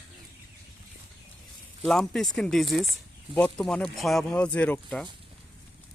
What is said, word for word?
lumpy skin disease বর্তমানে ভয়াবহ যে রোগটা,